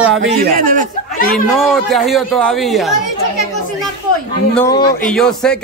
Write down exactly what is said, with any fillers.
todavía. Y no te has ido todavía. Yo he dicho que cocinar pollo. No, y yo sé que